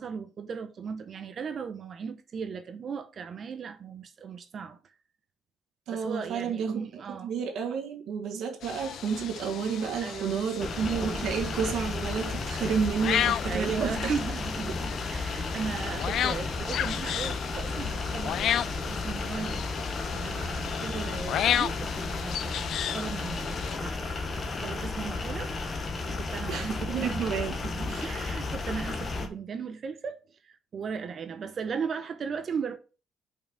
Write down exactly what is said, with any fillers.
وخضرة وطماطم، يعني غلبة ومواعينه كتير، لكن هو كعمايل لأ، هو مش هو مش صعب. بس هو هو فعلًا يعني بياخد امم وقت آه. كبير أوي، وبالذات بقى وأنتِ بتقوّري بقى أيوه الخضار بالضبط. وكده وتلاقي الكوسة عمّالة تتخرم منِّك والحاجات أيوه. دي. أنا كنت ابتديت إن أنا أعمل أصلًا أكتر من مرّة، بحيث إن هو يبقى كل أكتر من بطاطس مهرّلة، كنت أنا باعمل كنت أنا هاسلُق البتنجان والفلفل وورق العنب، بس اللي أنا بقى لحد دلوقتي ما جر